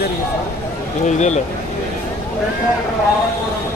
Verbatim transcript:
ఇదేలే